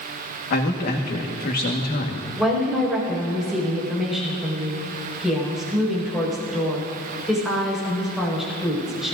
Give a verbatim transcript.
I looked after it for some time. When can I reckon on receiving information from you? He asked, moving towards the door, his eyes and his varnished boots